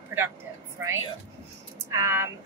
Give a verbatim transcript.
productive, right? Yeah. Um,